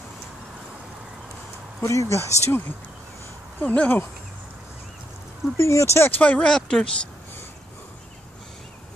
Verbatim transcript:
What are you guys doing? Oh no! We're being attacked by raptors!